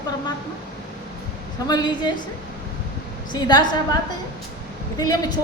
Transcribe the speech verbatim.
परमात्मा, समझ लीजिए इसे, सीधा सा बात है। इसलिए मैं